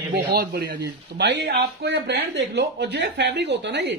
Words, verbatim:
बहुत बढ़िया जी। तो भाई आपको ये ब्रांड देख लो, और जो फैब्रिक होता है ना, ये